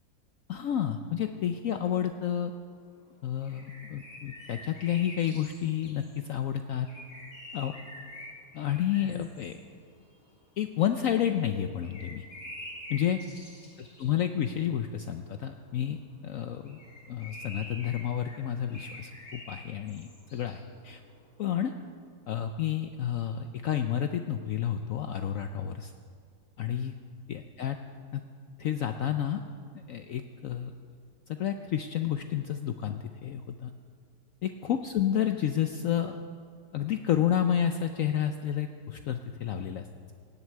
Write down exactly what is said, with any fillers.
हां, म्हणजे तेही आवडतं. अ, अ, त्याच्यातल्याही काही गोष्टी नक्कीच आवडतात. अ, आणि अ, ए एक वन साइडेड नाहीये पण म्हणजे मी. म्हणजे तुम्हाला एक विशेष गोष्ट सांगतो. आता मी अ, अ, सनातन धर्मावरती माझा विश्वास खूप आहे आणि सगळं आहे. पण अ, मी अ, एका इमारतीत नोकरीला होतो, अरोरा टॉवर्स आणि त्या त्या तिथे जाताना ए एक अ, सगळ्या ख्रिश्चन गोष्टींचंच दुकान तिथे होतं. एक खूप सुंदर जीससचं अगदी करुणामय असा चेहरा असलेला एक पोस्टर तिथे लावलेलं असायचं.